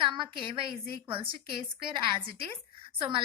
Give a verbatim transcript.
Comma K Y is equals k square as it is. So